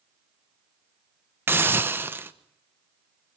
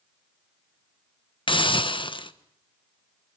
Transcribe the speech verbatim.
(no speech)